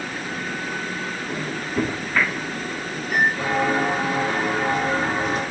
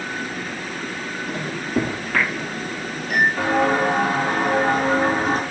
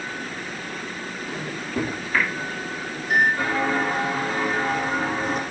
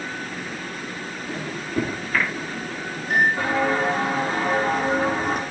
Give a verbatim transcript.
(no speech)